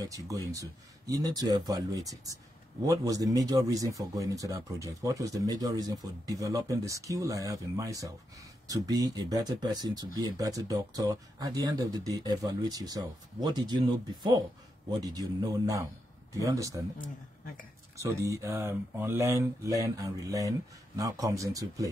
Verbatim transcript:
you're going into, you need to evaluate it. What was the major reason for going into that project? What was the major reason for developing the skill I have in myself to be a better person, to be a better doctor? At the end of the day, evaluate yourself. What did you know before? What did you know now? Do you understand? Yeah. Okay. So okay. the um, online learn and relearn now comes into play.